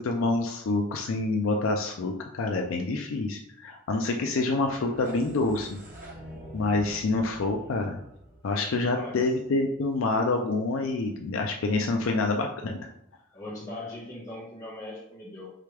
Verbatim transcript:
tomar um suco sem botar açúcar, cara, é bem difícil. A não ser que seja uma fruta bem doce. Mas se não for, cara, eu acho que eu já Ó, deve ter tomado alguma e a experiência não foi nada bacana. eu vou te dar uma dica então que meu médico me deu.